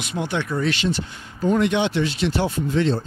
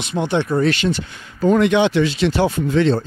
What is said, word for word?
small decorations, but when I got there, as you can tell from the video,